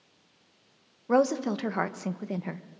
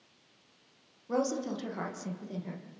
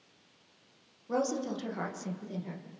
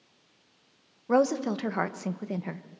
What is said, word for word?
Rosa felt her heart sink within her.